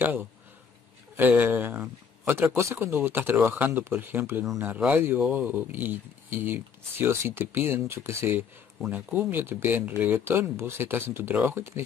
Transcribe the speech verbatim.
Eh, otra cosa es cuando vos estás trabajando, por ejemplo, en una radio y, y sí o sí te piden, yo que sé, una cumbia, te piden reggaetón, vos estás en tu trabajo y tenés